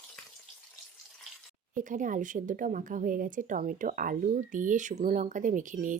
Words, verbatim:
এখানে আলু সেদ্ধটা মাখা হয়ে গেছে, টমেটো আলু দিয়ে শুকনো লঙ্কা দিয়ে মেখে নিয়েছি।